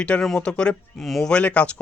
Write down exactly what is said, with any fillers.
মিটারের মতো করে মোবাইলে কাজ